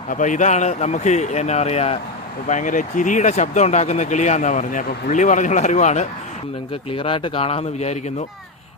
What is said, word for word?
അപ്പോൾ ഇതാണ് നമുക്ക് എന്നാ പറയുക ഭയങ്കര ചിരിയുടെ ശബ്ദം ഉണ്ടാക്കുന്ന കിളിയാണെന്നാണ് പറഞ്ഞത്. അപ്പോൾ പുള്ളി പറഞ്ഞുള്ള അറിവാണ്, നിങ്ങൾക്ക് ക്ലിയറായിട്ട് കാണാമെന്ന് വിചാരിക്കുന്നു.